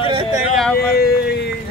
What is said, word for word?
रहते हैं यहाँ पर।